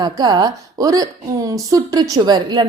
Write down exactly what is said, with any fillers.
ஒரு சுற்றுச்சுவர் இல்லை